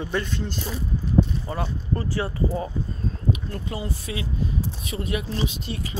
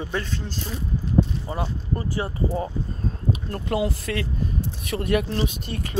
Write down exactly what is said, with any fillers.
Belle finition. Voilà, Audi A trois. Donc là on fait sur diagnostic